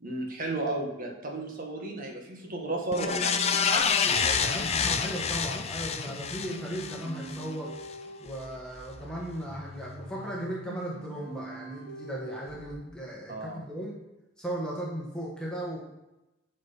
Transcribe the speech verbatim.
إمم، حلو أوي بجد. طب المصورين هيبقى في photographer يعني أيوه طبعًا، أيوه هيبقى في فريق كمان هيصور و وكمان هاج بافكر أجيب الكاميرا الدرون بقى يعني الجديدة دي، عايز أجيب الك كاميرا آه. درون تصور اللقطات من فوق كده و